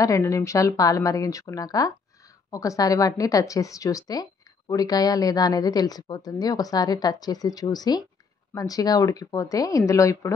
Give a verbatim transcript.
రెండు నిమిషాలు పాలు మరిగించుకున్నాక ఒకసారి వాటిని టచ్ చేసి చూస్తే ఉడికాయా లేదా అనేది తెలిసిపోతుంది. ఒకసారి టచ్ చేసి చూసి మంచిగా ఉడికిపోతే ఇందులో ఇప్పుడు